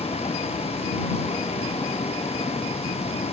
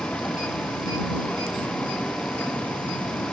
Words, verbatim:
(no speech)